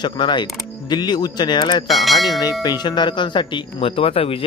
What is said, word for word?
शकणार आहेत. दिल्ली उच्च न्यायालयाचा हा निर्णय पेन्शनधारकांसाठी महत्त्वाचा विजय